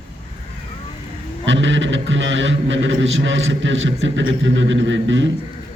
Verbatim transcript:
അമ്മയുടെ മക്കളായ നമ്മുടെ വിശ്വാസത്തെ ശക്തിപ്പെടുത്തുന്നതിന് വേണ്ടി